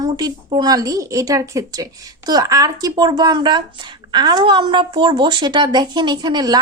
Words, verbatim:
মোটামুটি প্রণালী এটার ক্ষেত্রে। তো আর কি পড়বো আমরা, আরো আমরা পড়বো সেটা দেখেন এখানে